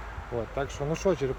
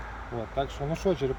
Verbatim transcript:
От, так що, ну що, черепашки.